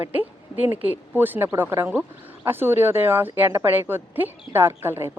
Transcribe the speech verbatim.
కాబట్టి దీనికి పూసినప్పుడు ఒక రంగు, ఆ సూర్యోదయం ఎండపడే కొద్దీ డార్క్ కలర్ అయిపోతుంది.